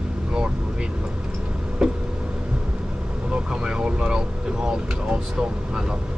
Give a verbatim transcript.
vart man vill. Och då kan man ju hålla det optimalt avstånd mellan